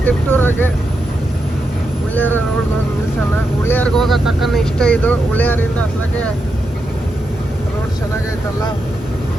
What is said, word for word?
ತಿಪ್ಟೂರಾಗೆ ಉಳ್ಳಿಯಾರ road ನಿಲ್ಸೋಣ. ಉಳ್ಳಿಯಾರ್ಗೆ ಹೋಗೋ ತಕ್ಕನ ಇಷ್ಟ ಇದು. ಉಳ್ಳಿಯಾರಿಂದ ಅಸಲಾಗೆ ರೋಡ್ ಚೆನ್ನಾಗೈತಲ್ಲ.